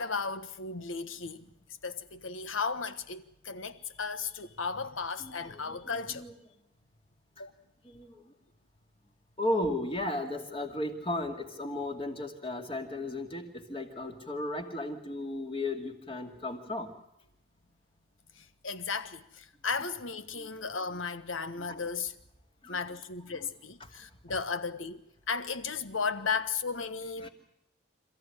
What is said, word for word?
About food lately, specifically how much it connects us to our past and our culture. Oh, yeah, that's a great point. It's a more than just a sentence, isn't it? It's like a direct line to where you can come from. Exactly. I was making uh, my grandmother's tomato soup recipe the other day, and it just brought back so many.